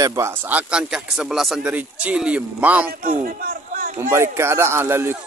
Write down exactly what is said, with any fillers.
bebas. Akankah kesebelasan dari Chili mampu membalik keadaan lalu